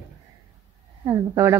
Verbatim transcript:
നമുക്കവിടെ